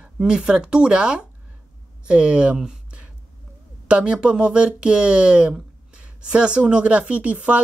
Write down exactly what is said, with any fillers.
mi fractura, eh, también podemos ver que se hace unos graffiti falsos